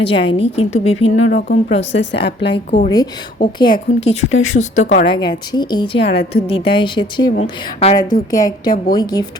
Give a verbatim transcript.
যায়নি, কিন্তু বিভিন্ন রকম প্রসেস অ্যাপ্লাই করে ওকে এখন কিছুটা সুস্থ করা গেছে। এই যে আরাধ্য দিদা এসেছে এবং আরাধ্যকে একটা বই গিফট